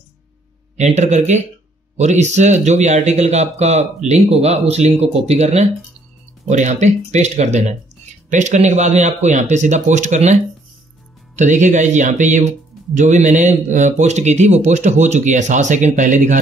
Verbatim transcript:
Enter करके, और इस जो भी आर्टिकल का आपका लिंक होगा उस लिंक को कॉपी करना है और यहाँ पे पेस्ट कर देना है। पेस्ट करने के बाद में आपको यहाँ पे सीधा पोस्ट करना है। तो देखिए गाइज यहाँ पे ये जो भी मैंने पोस्ट की थी वो पोस्ट हो चुकी है, सात सेकंड पहले दिखा